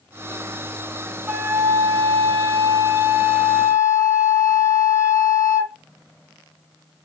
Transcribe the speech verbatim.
(no speech)